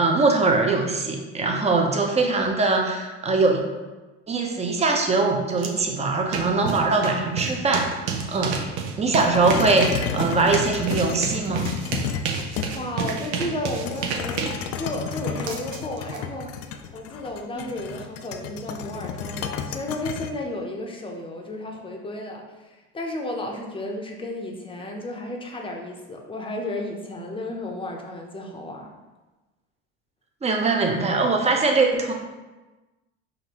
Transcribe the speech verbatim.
呃，木头人儿游戏，然后就非常地，呃，有意思，一下学我们就一起玩儿，可能能玩儿到晚上吃饭。嗯，你小时候会，呃，玩儿一些什么游戏吗？哇，我就记得我们当时就就我说之后，然后我记得我们当时有一个很火的游戏叫摩尔庄园，虽然说它现在有一个手游，就是它回归了，但是我老是觉得就是跟以前就还是差点儿意思，我还是觉得以前的那种摩尔庄园最好玩儿。明白明白，哦，我发现这个同